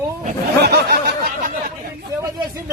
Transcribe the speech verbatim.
సేవ చేసింది.